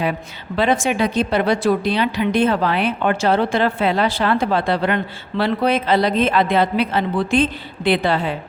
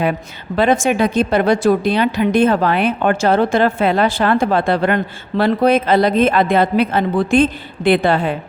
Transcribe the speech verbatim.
है। बर्फ़ से ढकी पर्वत चोटियाँ, ठंडी हवाएं और चारों तरफ फैला शांत वातावरण मन को एक अलग ही आध्यात्मिक अनुभूति देता है।